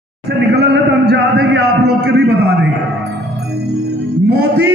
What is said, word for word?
से निकलने तो हम चाहते कि आप लोग के भी बता दें। मोदी